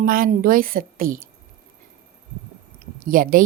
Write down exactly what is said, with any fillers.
มั่นด้วยสติอย่าได้